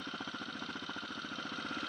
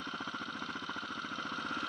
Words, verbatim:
(no speech)